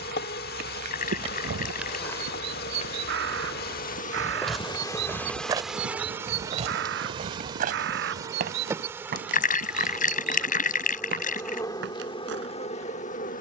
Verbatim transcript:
(no speech)